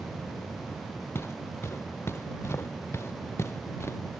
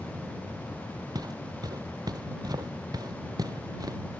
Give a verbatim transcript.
(no speech)